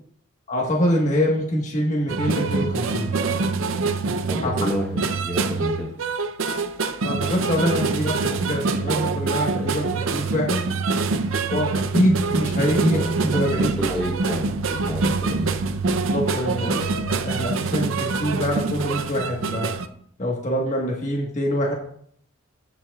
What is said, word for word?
اعتقد ان هي ممكن تشيل من ميتين ل ميتين وخمسين. حصل واحد مش مشكلة. بس والله دي نفس المشكلة كلها تقريبا خمسين واحد. هو اكيد مش هيجي خمسة وأربعين دول هيجي. احنا اساسا في التيم ده كله مية واحد، لو افترضنا ان في ميتين واحد